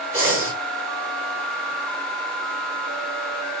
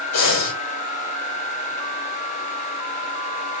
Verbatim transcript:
(no speech)